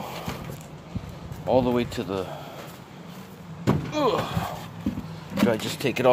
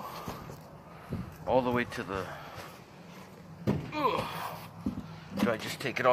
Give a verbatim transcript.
all the way to the... Ugh. Do I just take it off?